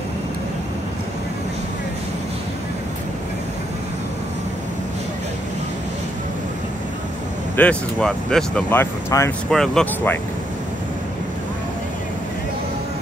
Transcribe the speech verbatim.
This is what this is the life of Times Square looks like.